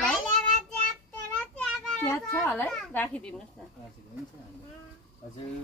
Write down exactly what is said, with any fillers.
त्यहाँ छ होला है, राखिदिनुहोस् न। हजुर।